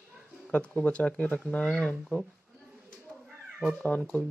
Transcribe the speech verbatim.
कद को बचा के रखना है हमको और कान को भी।